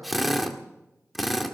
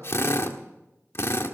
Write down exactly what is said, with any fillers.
(no speech)